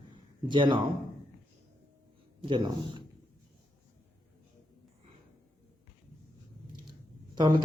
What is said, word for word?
যেন যেন তাহলে